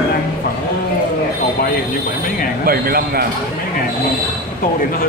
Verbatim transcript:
Đang phở cầu bay hình như bảy mấy ngàn, bảy mươi lăm ngàn, mấy ngàn luôn. Tô thì nó hơi